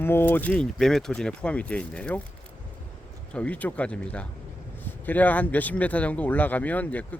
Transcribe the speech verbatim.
모지 매매토진에 포함이 되어 있네요. 저 위쪽까지입니다. 대략 한 몇십 메타 정도 올라가면 이제 끝